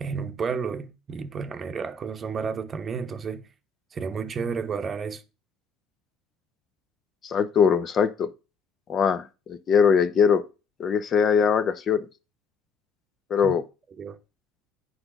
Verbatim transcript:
en un pueblo y, y pues la mayoría de las cosas son baratas también, entonces sería muy chévere cuadrar eso. Exacto, bro, exacto. Guau, ya quiero, ya quiero. Creo que sea ya vacaciones. Mm, Pero yo-